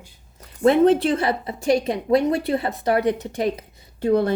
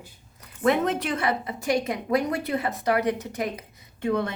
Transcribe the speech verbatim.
When would you have taken, when would you have started to take dual